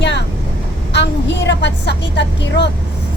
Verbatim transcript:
niya ang hirap at sakit at kirot